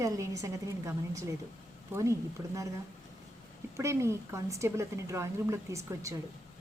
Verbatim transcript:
లేని సంగతి నేను గమనించలేదు. పోనీ ఇప్పుడున్నారుగా. ఇప్పుడే మీ కానిస్టేబుల్ అతని డ్రాయింగ్ రూమ్లోకి తీసుకొచ్చాడు.